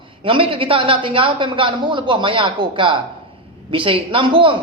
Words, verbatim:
Nga may kakitaan natin nga, pa mag-ano mo, lagwa, mayako ka. Bisay, nambuang.